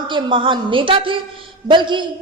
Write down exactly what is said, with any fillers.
के महान नेता थे, बल्कि